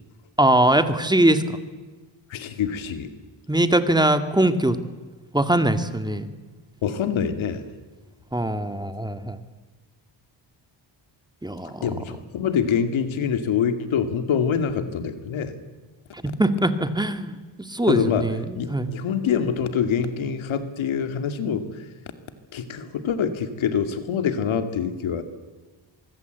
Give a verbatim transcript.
ああ、やっぱ不思議ですか？不思議不思議。明確な根拠、わかんないですよね。わかんないね。ああ、いやでもそー こまで現金主義の人多いと本当は思えなかったんだけどね。そうですよただまあ、ね。にはい。日本人はもともと現金派っていう話も聞くことは聞くけど、そこまでかなっていう気は。